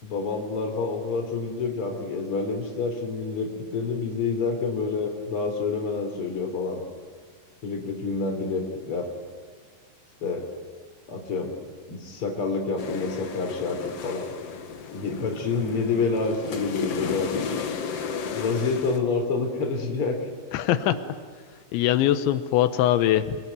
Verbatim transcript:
Zavallılar falan o kadar çok izliyor ki artık ezberlemişler. Şimdi repliklerini biz de izlerken böyle daha söylemeden söylüyor falan. Sürekli filmlerde replikler. İşte atıyorum sakarlık yaptığında sakar şarkı falan. Birkaç yıl yedi bela üstü geliyor. Vaziyet alın ortalık karışacak. Yanıyorsun Fuat abi.